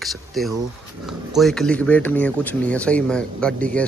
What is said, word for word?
सकते हो कोई क्लिक वेट नहीं है, कुछ नहीं है। सही में गाड़ी के